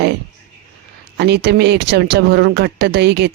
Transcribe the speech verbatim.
आहे आणि इथे मी एक चमचा भरून घट्ट दही घेते